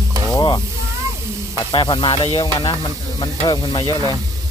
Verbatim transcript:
โอ้ผัดไปผัดมาได้เยอะเหมือนกันนะมันมันเพิ่มขึ้นมาเยอะเลย